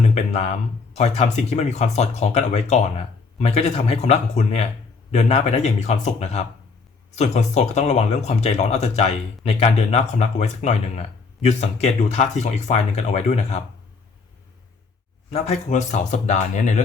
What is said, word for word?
หนึ่งเป็นน้ำคอยทำสิ่งที่มันมีความสอดคล้องกันเอาไว้ก่อนนะมันก็จะทำให้ความรักของคุณเนี่ยเดินหน้าไปได้อย่างมีความสุขนะครับส่วนคนโสดก็ต้องระวังเรื่องความใจร้อนเอาแต่ใจในการเดินหน้าความรักเอาไว้สักหน่อยหนึ่งอ่ะหยุดสังเกตดูท่าทีของอีกฝ่ายหนึ่งกันเอาไว้ด้วยนะครับหน้าไพ่ของวันเสาร์สัปดาห์นี้ในเรื่อง